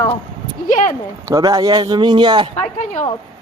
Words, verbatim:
No, idziemy. Dobra, jest minie. Bajka nie od.